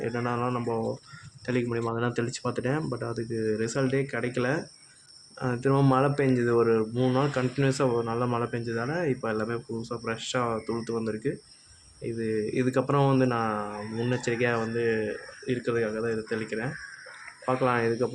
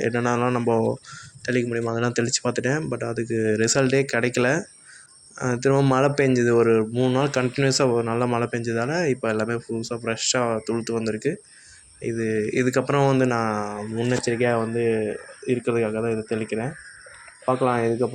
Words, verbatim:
என்னென்னலாம் நம்ம தெளிக்க முடியுமோ அதெல்லாம் தெளித்து பார்த்துட்டேன். பட் அதுக்கு ரிசல்ட்டே கிடைக்கல. திரும்ப மழை பெஞ்சுது, ஒரு மூணு நாள் கண்டினியூஸாக ஒரு நல்ல மழை பெஞ்சதால் இப்போ எல்லாமே புதுசாக ஃப்ரெஷ்ஷாக துளுத்து வந்திருக்கு. இது இதுக்கப்புறம் வந்து நான் முன்னெச்சரிக்கையாக வந்து இருக்கிறதுக்காக தான் இதை தெளிக்கிறேன். பார்க்கலாம் இதுக்கப்புறம்